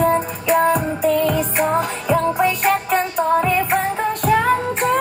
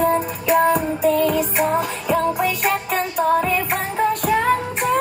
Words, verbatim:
让比赛。